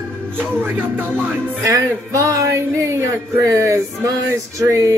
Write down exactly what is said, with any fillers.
Turning up the lights and finding a Christmas tree.